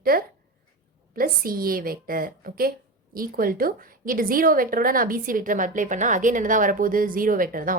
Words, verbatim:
vector plus C A vector. Okay, equal to இங்கிட்டு zero vector ஓட நான் B C vector multiply பண்ணா again என்னதான் வரப்போகுது zero vector தான்.